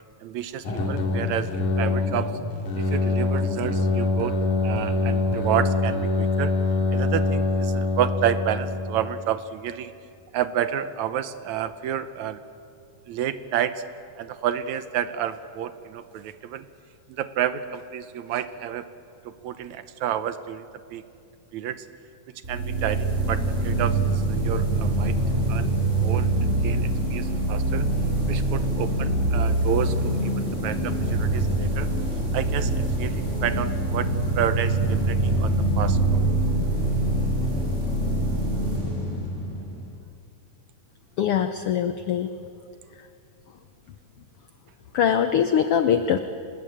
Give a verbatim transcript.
ambitious people, whereas in private jobs, if you deliver results, your growth uh, and rewards can be quicker. Another thing is work-life balance. Government jobs usually have better hours, uh, fewer uh, late nights, and the holidays that are more you know predictable. In the private companies, you might have a, to put in extra hours during the peak periods, which can be tiring. But the trade-off is your uh, might earn more and gain experience faster, which could open uh, doors to even the better opportunities later. I guess it really depends on what prioritize stability on the fast growth. Yeah, absolutely. Priorities make a big difference.